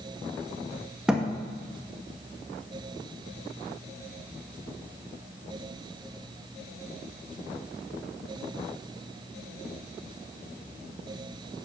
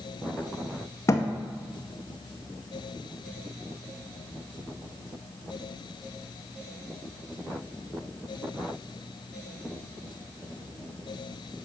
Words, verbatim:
(no speech)